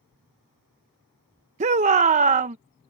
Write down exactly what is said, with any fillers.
to um